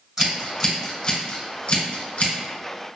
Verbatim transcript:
(no speech)